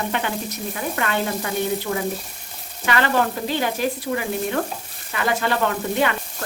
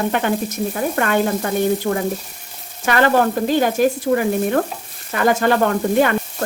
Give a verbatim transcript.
అంతా కనిపించింది కదా, ఇప్పుడు ఆయిల్ అంతా లేదు చూడండి. చాలా బాగుంటుంది, ఇలా చేసి చూడండి మీరు, చాలా చాలా బాగుంటుంది.